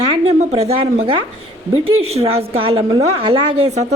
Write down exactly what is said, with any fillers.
నాణ్యము ప్రధానముగా British రాజు కాలంలో, అలాగే స్వతంత్ర